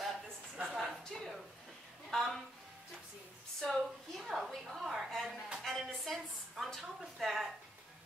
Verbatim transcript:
Uh, this is his life too. Um, so yeah, we are, and and in a sense, on top of that,